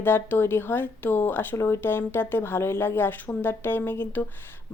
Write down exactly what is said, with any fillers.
Weather তৈরি হয়। তো আসলে ওই টাইমটাতে ভালোই লাগে। আর সন্ধ্যার টাইমে কিন্তু